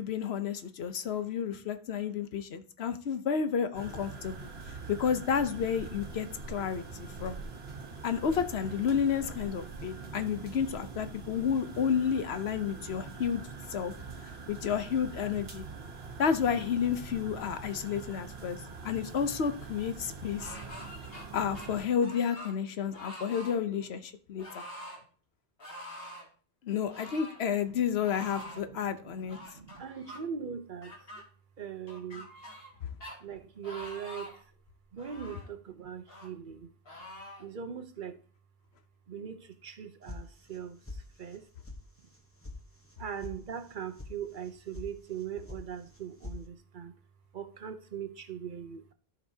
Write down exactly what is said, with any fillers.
being honest with yourself, you reflecting and you being patient can feel very, very uncomfortable because that's where you get clarity from. And over time, the loneliness kind of fade, and you begin to attract people who only align with your healed self, with your healed energy. That's why healing feel uh, isolating at first, and it also creates space uh, for healthier connections and for healthier relationship later. No, I think uh, this is all I have to add on it. And you know that, um, like you're right, when we talk about healing, it's almost like we need to choose ourselves first, and that can feel isolating when others don't understand or can't meet you where you are.